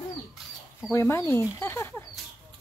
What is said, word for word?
Kuya Manny.